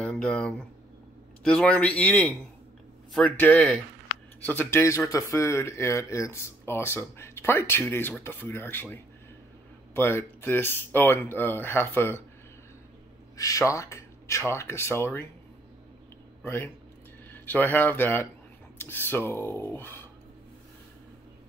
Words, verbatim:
And um, this is what I'm going to be eating for a day. So it's a day's worth of food, and it's awesome. It's probably two days worth of food, actually. But this, oh, and uh, half a shock, chalk of celery, right? So I have that. So